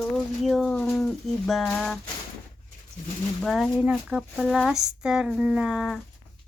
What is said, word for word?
Yung iba, yung iba ay nakaplaster na.